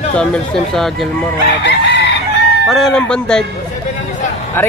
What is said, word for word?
Summer Sim sa Gilmore mga boss. Pareho ng bandad.